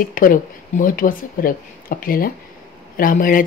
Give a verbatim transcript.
एक फरक, महत्त्वाचा फरक आपल्याला रामायणात